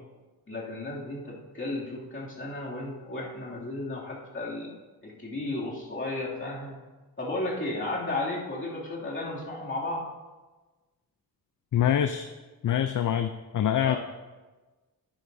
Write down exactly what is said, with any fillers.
لكن الناس دي انت بتتكلم شوف كام سنة وإن- واحنا ما زلنا، وحتى ال- الكبير والصغير فاهم. طب اقول لك ايه، اعدي عليك واجيب لك شوية اغاني ونسمعهم مع بعض. ماشي ماشي يا معلم، انا قاعد.